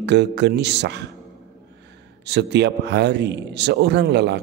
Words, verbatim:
ke Kenisah. Setiap hari seorang lelaki